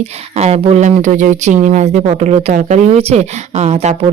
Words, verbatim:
আর বললাম তো যে ওই চিংড়ি মাছ দিয়ে পটলের তরকারি হয়েছে, তারপর